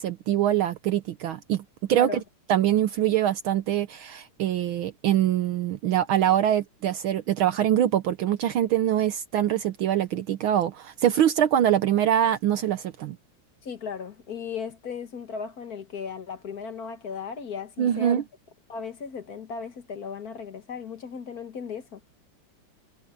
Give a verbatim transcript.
receptivo a la crítica. Y creo que Claro. también influye bastante eh, en la- a la hora de, de hacer, de trabajar en grupo, porque mucha gente no es tan receptiva a la crítica o se frustra cuando a la primera no se lo aceptan. Sí, claro. Y este es un trabajo en el que a la primera no va a quedar y así sean Ujú. setenta veces, setenta veces te lo van a regresar y mucha gente no entiende eso.